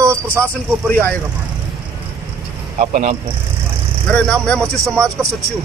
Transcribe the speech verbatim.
तो प्रशासन के ऊपर ही आएगा। आपका नाम था? मेरा नाम मैं मस्जिद समाज का सचिव।